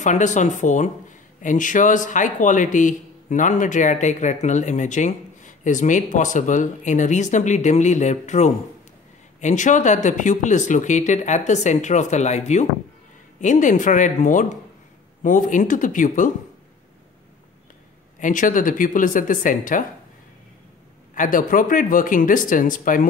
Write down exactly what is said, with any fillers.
fundus on phone ensures high quality non-mydriatic retinal imaging is made possible in a reasonably dimly lit room. Ensure that the pupil is located at the center of the live view. In the infrared mode, move into the pupil. Ensure that the pupil is at the center. At the appropriate working distance by moving